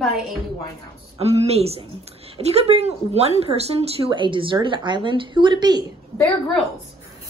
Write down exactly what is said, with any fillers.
by Amy Winehouse. Amazing. If you could bring one person to a deserted island, who would it be? Bear Grylls.